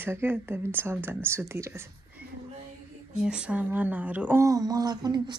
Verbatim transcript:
सक्यो त्यहाँ पनि सबजना सुतिरहेछ यहाँ सामानहरू अँ मलाई पनि